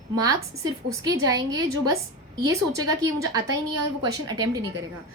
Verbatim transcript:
Marks सिर्फ उसके जाएंगे जो बस ये सोचेगा कि मुझे आता ही नहीं है और वो क्वेश्चन अटेम्प्ट ही नहीं करेगा।